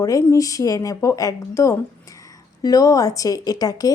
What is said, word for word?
করে মিশিয়ে নেব একদম লো আছে এটাকে